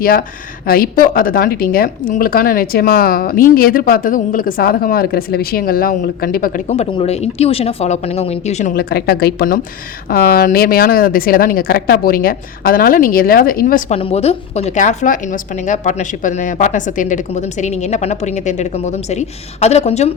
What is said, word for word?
இப்போ அதை தாண்டிட்டீங்க. உங்களுக்கான நிச்சயமாக நீங்கள் எதிர்பார்த்தது உங்களுக்கு சாதகமாக இருக்கிற சில விஷயங்கள்லாம் உங்களுக்கு கண்டிப்பாக கிடைக்கும். பட் உங்களோட இன்ட்யூஷனை ஃபாலோ பண்ணுங்கள். உங்கள் இன்ட்யூஷன் உங்களை கரெக்டாக கைட் பண்ணும். நேர்மையான திசையில் தான் நீங்கள் கரெக்டாக போகிறீங்க. அதனால் நீங்கள் எதையாவது இன்வெஸ்ட் பண்ணும்போது கொஞ்சம் கேர்ஃபுல்லாக இன்வெஸ்ட் பண்ணுங்கள். பார்ட்னர்ஷிப் பார்ட்னர்ஸை தேர்ந்தெடுக்கும் போதும் சரி, நீங்கள் என்ன பண்ண போகிறீங்க தேர்ந்தெடுக்கும் போதும் சரி, அதில் கொஞ்சம்